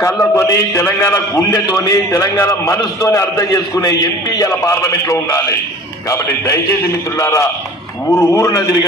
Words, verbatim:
కళ్ళతోని తెలంగాణ గుండెతోని తెలంగాణ మనసుతోని అర్థం చేసుకునే ఎంపీ ఇలా పార్లమెంట్ లో ఉండాలి. కాబట్టి దయచేసి మిత్రులారా ఊరు ఊరున తిరిగి